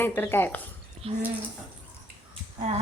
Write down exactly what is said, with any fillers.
तर काय